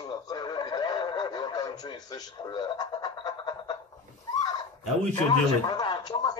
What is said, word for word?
А вы что делаете?